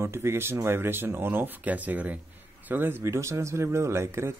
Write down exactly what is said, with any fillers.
Notification vibration on off कैसे करें। So guys video start करने से पहले वीडियो को लाइक करें,